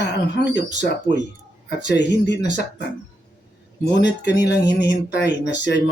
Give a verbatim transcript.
ang hayop sa apoy at siya'y hindi nasaktan. Ngunit kanilang hinihintay na siya'y